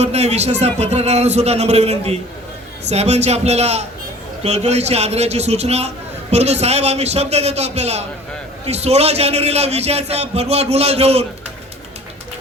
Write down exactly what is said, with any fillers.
विशेषतः पत्रकारांना सुद्धा नम्र विनंती, साहेबांची आपल्याला कळकळीची आदराची सूचना, परंतु साहेब आम्ही शब्द देतो आपल्याला की सोळा जानेवारीला विजयाचा भगवा गुलाल घेऊन